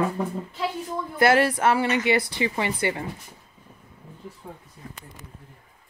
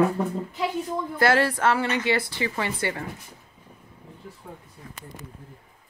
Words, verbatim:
Katie's all yours. That is, I'm going to guess two point seven. Just focus on taking video.